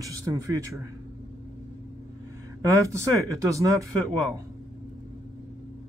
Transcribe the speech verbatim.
Interesting feature. And I have to say, it does not fit well.